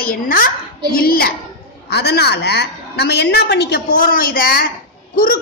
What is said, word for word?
எண்ணா இல்ல. அதனால நம்ம என்ன பண்ணிக்க போறோம், இத குறுக்கு